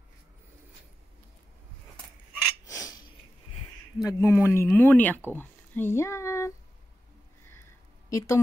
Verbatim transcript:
Nagmumuni-muni ako. Ayan. Ito